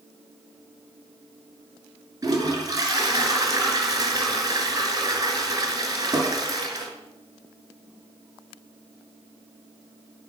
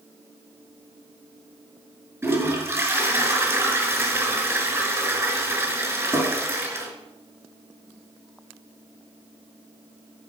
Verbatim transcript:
(no speech)